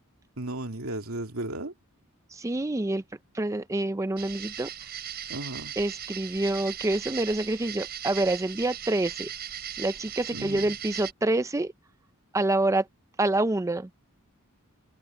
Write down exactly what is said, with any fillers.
No, ni idea, ¿eso es verdad? Sí, el, pre- pre- eh, bueno, un amiguito Ajá. escribió que eso no era sacrificio. A ver, es el día trece. La chica se cayó Ujú. del piso trece a la hora, a la una.